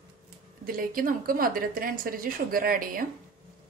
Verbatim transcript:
ഇതിലേക്ക് നമുക്ക് മധുരത്തിനനുസരിച്ച് sugar add ചെയ്യാം.